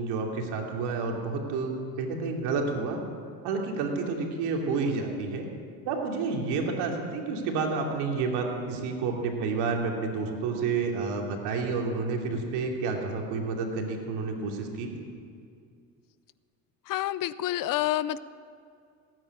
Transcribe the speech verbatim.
जो आपके साथ हुआ है और बहुत कहीं न कहीं गलत हुआ। हालाँकि गलती तो देखिए हो ही जाती है। क्या आप मुझे ये बता सकते हैं कि उसके बाद आपने ये बात किसी को अपने परिवार में, अपने दोस्तों से अ, बताई और उन्होंने फिर उसपे क्या कहा? कोई मदद करने की उन्होंने कोशिश की? हाँ, बिल्कुल अ, मत